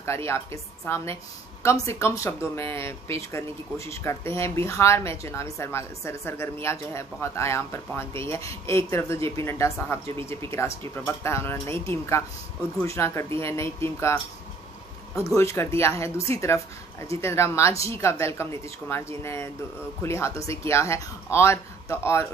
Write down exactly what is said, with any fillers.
जानकारी आपके सामने कम से कम शब्दों में पेश करने की कोशिश करते हैं। बिहार में चुनावी सर, सरगर्मियां जो है बहुत आयाम पर पहुंच गई है। एक तरफ तो जेपी नड्डा साहब जो बीजेपी के राष्ट्रीय प्रवक्ता है, उन्होंने नई टीम का उद्घोषणा कर दी है, नई टीम का उद्घोष कर दिया है। दूसरी तरफ जितेंद्र मांझी का वेलकम नीतीश कुमार जी ने खुले हाथों से किया है। और तो और